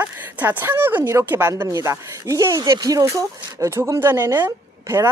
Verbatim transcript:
자, 창흙은 이렇게 만듭니다. 이게 이제 비로소 조금 전에는 베라